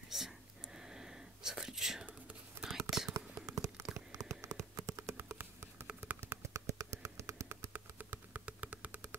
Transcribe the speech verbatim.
sıfır üç night.